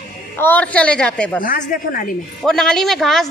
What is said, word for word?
और चले जाते बस। घास देखो नाली में, और नाली में घास